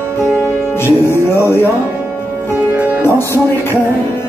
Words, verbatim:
J'ai vu l'Orient dans son éclair.